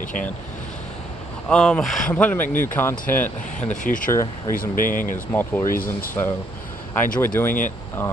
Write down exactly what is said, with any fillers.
you can. Um, I'm planning to make new content in the future. Reason being is multiple reasons. So I enjoy doing it. Um,